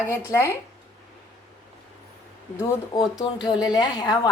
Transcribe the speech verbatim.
घेतलाय दूध ओतून ठेवलेल्या ह्या